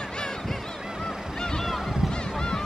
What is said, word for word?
(no speech)